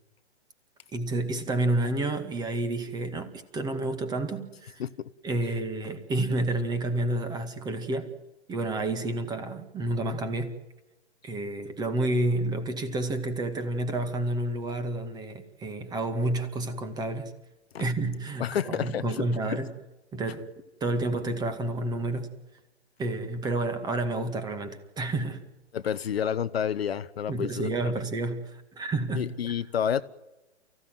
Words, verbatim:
Hice, hice también un año y ahí dije, no, esto no me gusta tanto. Eh, y me terminé cambiando a, a psicología. Y bueno, ahí sí nunca, nunca más cambié. Eh, lo muy, lo que es chistoso es que te- terminé trabajando en un lugar donde eh, hago muchas cosas contables, con, con contadores. Entonces, todo el tiempo estoy trabajando con números. Eh, pero bueno, ahora me gusta realmente. Te persiguió la contabilidad, no la Me pudiste persiguió, me soltar. persiguió. Y, y todavía